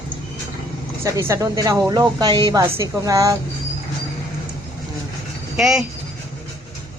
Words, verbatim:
Isa-isa doon tinahulog kay basi ko nag... Okay.